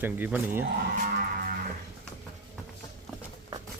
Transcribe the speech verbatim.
ਚੰਗੀ ਬਣੀ ਆ।